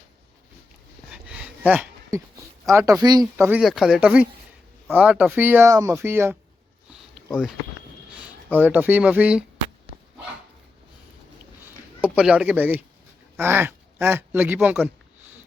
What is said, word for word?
ਹੈ ਆ ਟਫੀ ਟਫੀ ਦੀ ਅੱਖਾਂ ਦੇ ਟਫੀ ਆ ਟਫੀ ਆ ਮਫੀ ਆ ਉਹਦੇ ਉਹਦੇ ਟਫੀ ਮਫੀ ਉੱਪਰ ਚੜ ਕੇ ਬਹਿ ਗਈ ਐ ਐ ਲੱਗੀ ਭੌਂਕਣ